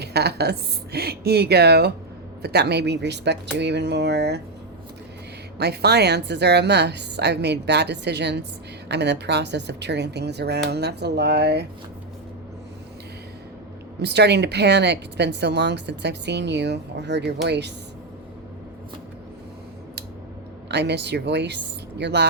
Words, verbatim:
guess. Ego. But that made me respect you even more. My finances are a mess. I've made bad decisions. I'm in the process of turning things around. That's a lie. I'm starting to panic. It's been so long since I've seen you or heard your voice. I miss your voice, your laugh.